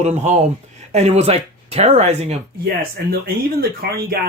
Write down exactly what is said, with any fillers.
him home, and it was like terrorizing him. Yes, and, the, and even the Carney guy